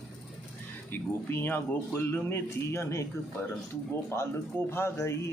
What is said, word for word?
गोपियाँ गोकुल में थी अनेक, परंतु गोपाल को भा गई।